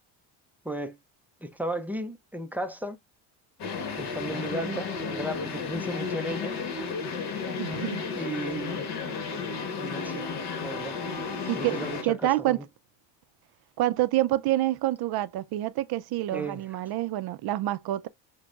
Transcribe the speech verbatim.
Pues estaba aquí en casa pensando en mi gata, la verdad, porque pienso mucho en ella y, y no sé, la verdad. ¿Y Me qué, tira qué muchas tal? cosas a ¿Cuánto, mí. cuánto tiempo tienes con tu gata? Fíjate que sí, los Eh, animales, bueno, las mascotas.